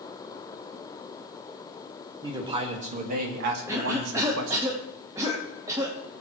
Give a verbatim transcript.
Neither pilots nor they asked the Alliance that question.